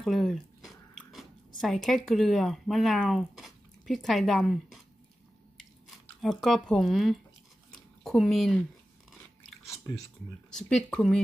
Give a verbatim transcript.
เลยใส่แค่เกลือมะนาวพริกไทยดำแล้วก็ผงคูมินสปิตคูมินสปิตคูมิน